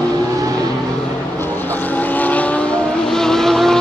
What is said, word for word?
(no speech)